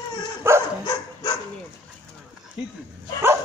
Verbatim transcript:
Titi.